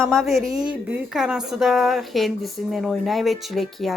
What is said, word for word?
Ama veri büyük anası da kendisinden oynay ve çilek yer.